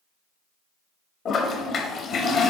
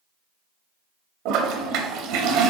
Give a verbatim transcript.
(no speech)